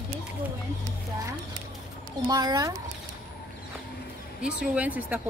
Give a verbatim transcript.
These ruins is the Umara. These ruins is the